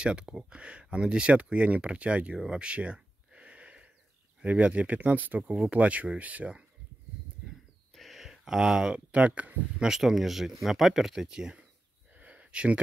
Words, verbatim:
десятку. А на десятку я не протягиваю вообще. Ребят, я пятнадцать только выплачиваю все. А так, на что мне жить? На паперт идти? Щенка